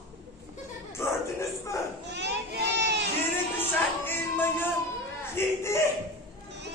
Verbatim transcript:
Gördünüz mü? Evet. Yere düşen elmayı yedi.